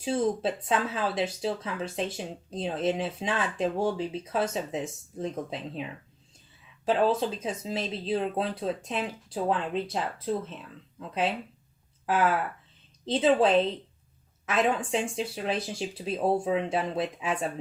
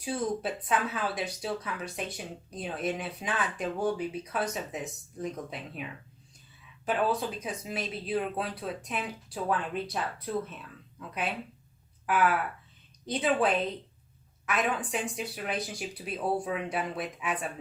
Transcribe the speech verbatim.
too, but somehow there's still conversation, you know, and if not, there will be because of this legal thing here. But also because maybe you're going to attempt to want to reach out to him, okay? Uh, either way, I don't sense this relationship to be over and done with as of